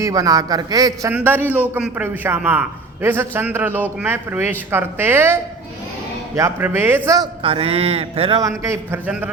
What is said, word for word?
बना करके चंदरी लोकम प्रविशामा, इस चंद्र लोक में प्रवेश करते या प्रवेश करें। फिर उनके फिर चंद्र